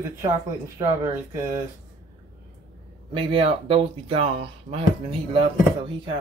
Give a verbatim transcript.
The chocolate and strawberries, because maybe I'll, those be gone. My husband, he loves it, so he kind of